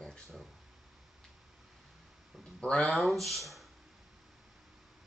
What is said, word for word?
Next up, with the Browns.